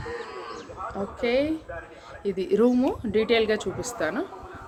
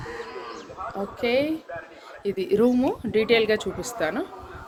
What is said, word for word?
Okay, ఇది room డీటెయిల్గా చూపిస్తాను.